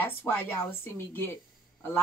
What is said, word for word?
That's why y'all see me get